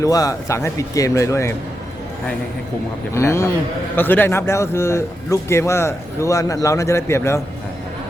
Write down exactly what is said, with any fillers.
หรือว่าสั่งให้ปิดเกมเลยด้วยให้ให้ให้คุมครับอย่าไปแลกครับก็คือได้นับแล้วก็คือรูปเกมว่าคือว่าเราน่าจะได้เปรียบแล้ว